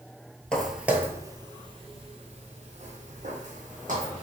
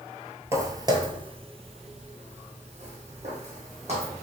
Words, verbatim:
(no speech)